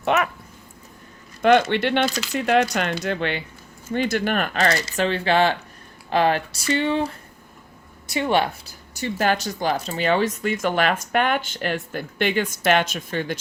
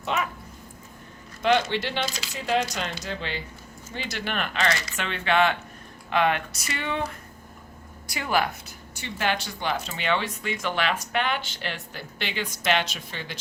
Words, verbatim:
Hot! But we did not succeed that time, did we? We did not. Alright, so we've got uh, two, two left. Two batches left. And we always leave the last batch as the biggest batch of food that